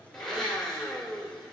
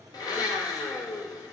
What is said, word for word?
(no speech)